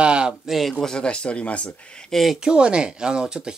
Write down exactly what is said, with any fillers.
えー、ご無沙汰しております。えー、今日はね、あの、ちょっと